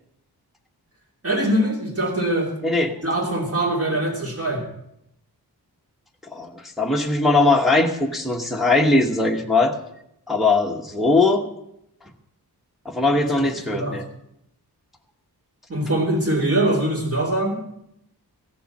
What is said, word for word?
Ehrlich nicht? Ich dachte, nee, nee. Die Art von Farbe wäre der letzte Schrei. Boah, da muss ich mich mal nochmal reinfuchsen und reinlesen, sage ich mal. Aber so, davon habe ich jetzt noch nichts gehört. Nee. Und vom Interieur, was würdest du da sagen?